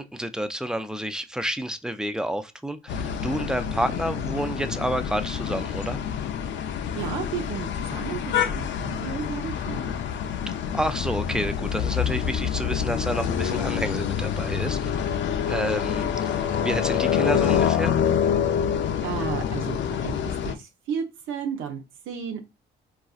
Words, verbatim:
Situation an, wo sich verschiedenste Wege auftun. Du und dein Partner wohnen jetzt aber grade zusammen, oder? Ja, wir wohnen zusammen. Ach so, okay, gut. Das ist natürlich wichtig zu wissen, dass da noch 'n bisschen Anhängsel mit dabei ist. Ähm, wie alt sind die Kinder so ungefähr? Äh, also die älteste ist vierzehn, dann zehn